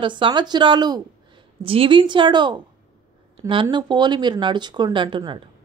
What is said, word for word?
సంవత్సరాలు జీవించాడో నన్ను పోలి మీరు నడుచుకోండి అంటున్నాడు.